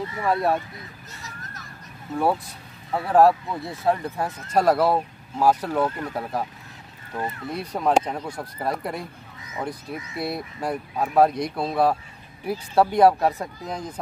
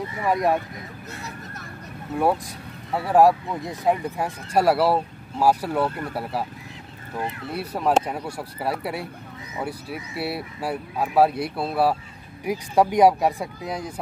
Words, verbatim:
हमारी आज की व्लॉग्स, अगर आपको ये सेल्फ डिफेंस अच्छा लगा हो मार्शल लॉ के मुतल्लिक़ा तो प्लीज़ हमारे चैनल को सब्सक्राइब करें। और इस ट्रिक के मैं हर बार यही कहूँगा, ट्रिक्स तब भी आप कर सकते हैं ये